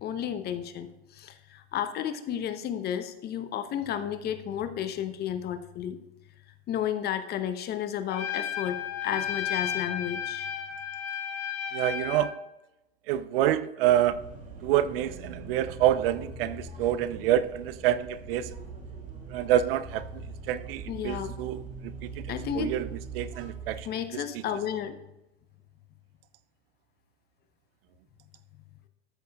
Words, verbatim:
only intention. After experiencing this, you often communicate more patiently and thoughtfully, knowing that connection is about effort as much as language. Yeah, you know, a world uh, tour makes an aware how learning can be slowed and layered. Understanding a place uh, does not happen instantly. It Yeah, builds through repeated I think exposure, it mistakes, and reflection. makes This us teaches. aware.